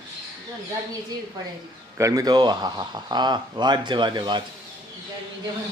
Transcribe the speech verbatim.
ગરમી જેવી પડે. ગરમી તો હા હા હા હા વાત જવા દે વાત. ગરમી